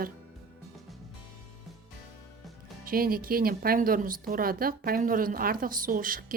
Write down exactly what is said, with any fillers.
Және де кейіннен помидорымызды торадық. Помидордың артық суы шығып